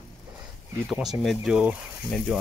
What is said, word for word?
Dito kasi medyo medyo